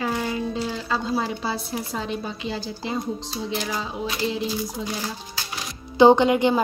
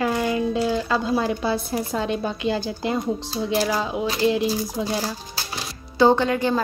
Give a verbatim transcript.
And अब हमारे पास है सारे, बाकी आ जाते हैं हुक्स वगैरह और इयररिंग्स वगैरह। दो कलर के